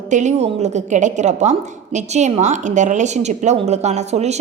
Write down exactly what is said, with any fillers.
தெளிவு உங்களுக்கு கிடைக்கிறப்ப நிச்சயமாக இந்த ரிலேஷன்ஷிப்பில் உங்களுக்கான சொல்யூஷன்